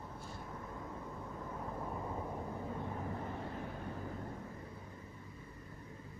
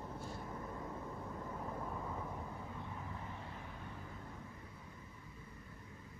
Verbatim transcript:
(no speech)